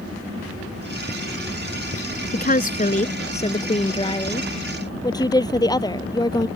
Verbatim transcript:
Because, Philippe, said the Queen dryly, what you did for the other, you're going